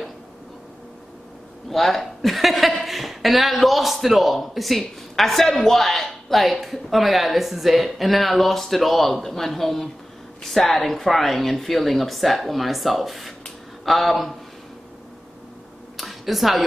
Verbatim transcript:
what? And then I lost it all. See, I said what, like, oh my god, this is it, and then I lost it all. Went home sad and crying and feeling upset with myself. Um, this is how you